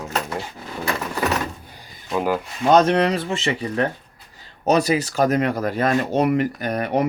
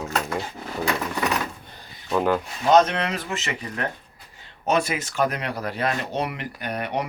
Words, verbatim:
Ona malzememiz bu şekilde. on sekiz kademeye kadar, yani on